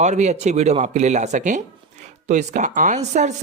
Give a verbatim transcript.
और भी अच्छी वीडियो हम आपके लिए ला सकें। तो इसका आंसर